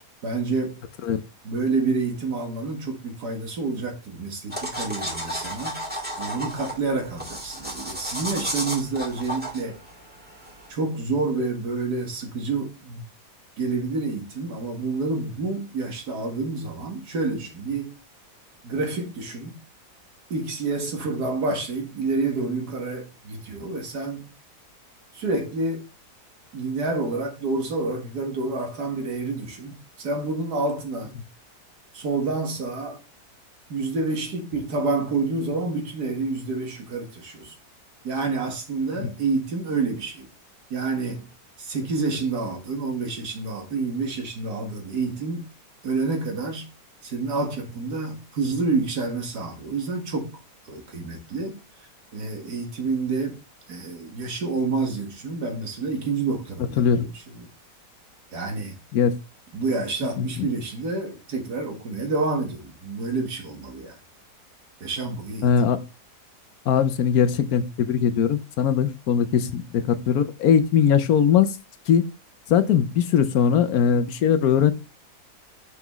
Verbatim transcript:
Bence Katılıyorum. böyle bir eğitim almanın çok büyük faydası olacaktır mesleki kariyerinde sana. Yani bunu katlayarak alacaksın. Sizin yaşlarınızda özellikle çok zor ve böyle sıkıcı gelebilir eğitim ama bunları bu yaşta aldığımız zaman şöyle düşün. Bir grafik düşün. X, Y sıfırdan başlayıp ileriye doğru yukarı gidiyor ve sen sürekli lineer olarak, doğrusal olarak yukarı doğru artan bir eğri düşün. Sen bunun altına soldan sağa yüzde beşlik bir taban koyduğun zaman bütün eğri yüzde beş yukarı taşıyorsun. Yani aslında eğitim öyle bir şey. Yani sekiz yaşında aldığın, on beş yaşında aldığın, yirmi beş yaşında aldığın eğitim ölene kadar senin altyapında hızlı bir yükselme sağlıyor. O yüzden çok kıymetli. Eğitiminde yaşı olmaz diye düşünüyorum. Ben mesela ikinci doktoramı yapıyorum şimdi. Yani yes. Bu yaşta altmış bir yaşında tekrar okumaya devam ediyorum. Böyle bir şey olmalı yani. Yaşam boyu eğitim. Ee, abi seni gerçekten tebrik ediyorum. Sana da şu konuda kesinlikle katılıyorum. Eğitimin yaşı olmaz ki zaten bir süre sonra e, bir şeyler öğren